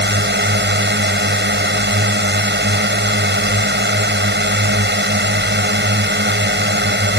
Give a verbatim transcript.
(no speech)